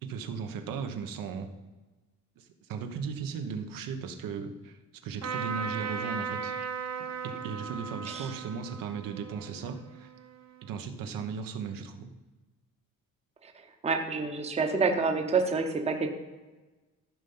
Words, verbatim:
Et que ceux où j'en fais pas, je me sens c'est c'est un peu plus difficile de me coucher parce que parce que j'ai trop d'énergie à revendre, en fait. Et et le fait de faire du sport, justement, ça permet de dépenser ça et d'ensuite passer un meilleur sommeil, je trouve. Ouais, je je suis assez d'accord avec toi. C'est vrai que c'est pas quelque